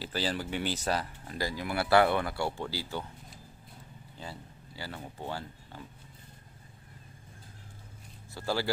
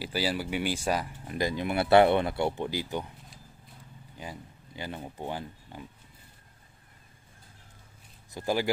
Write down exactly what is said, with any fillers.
Ito yan, magmimisa. And then yung mga tao nakaupo dito. Yan, yan ang upuan. So talaga